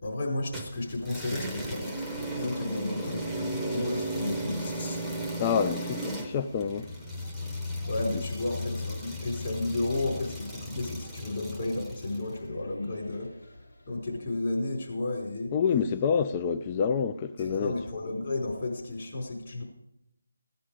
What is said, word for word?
En vrai, moi, je, ce que je te conseille. Ah, mais c'est cher quand même. Ouais, mais tu vois, en fait, si tu à mille euros, en fait, c'est compliqué, c'est que tu veux l'upgrade. En fait, c'est mille euros, tu vas devoir l'upgrade dans quelques années, tu vois. Et... Oh oui, mais c'est pas grave, ça j'aurai plus d'argent dans quelques années. Non, mais pour l'upgrade, en fait, ce qui est chiant, c'est que tu